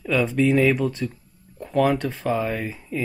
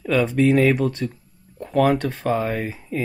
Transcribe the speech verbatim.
of being able to quantify